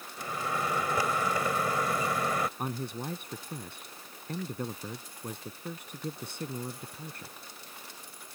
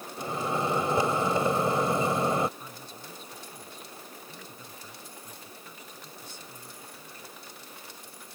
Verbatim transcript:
On his wife's request, M. de Villefort was the first to give the signal of departure.